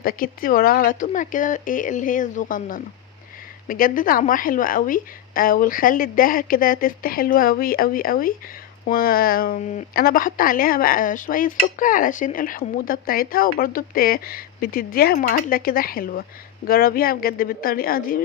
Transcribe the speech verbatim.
باكيتي وراها على طول مع كده ايه اللي هي الصغننه. بجد طعمها حلو قوي، آه والخل اداها كده تست حلوه قوي قوي قوي. وانا بحط عليها بقى شويه سكر علشان الحموضه بتاعتها، وبرده بت... بتديها معادله كده حلوه. جربيها بجد بالطريقه دي.